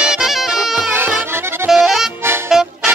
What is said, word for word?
(no speech)